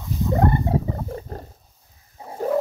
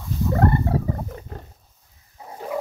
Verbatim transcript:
(no speech)